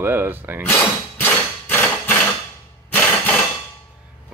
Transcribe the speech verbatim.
This, I mean,